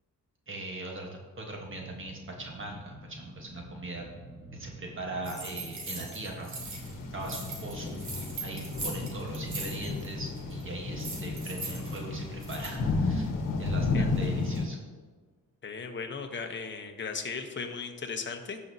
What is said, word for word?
Eh, otra, otra, otra comida también es pachamanca. Pachamanca es una comida que se prepara eh, en la tierra. Cavas un pozo, ahí ponen todos los ingredientes y ahí este, prenden el fuego y se prepara. Es bastante delicioso. Eh, bueno, Ga- eh, Graciel, fue muy interesante.